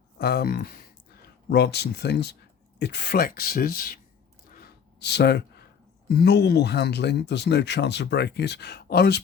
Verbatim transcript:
um, rods and things, it flexes. So normal handling, there's no chance of breaking it. I was